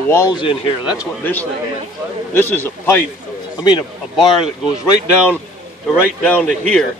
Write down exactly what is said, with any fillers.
Walls in here, that's what this thing is. This is a pipe, I mean a, a bar that goes right down to right down to here.